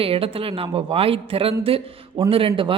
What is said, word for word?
இடத்துல நம்ம வாய் திறந்து ஒன்று ரெண்டு